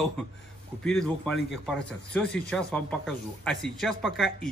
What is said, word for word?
Купили двух маленьких поросят. Все сейчас вам покажу. А сейчас пока и